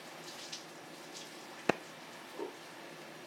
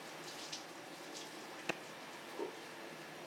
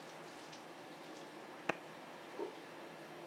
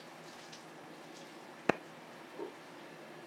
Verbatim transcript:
(no speech)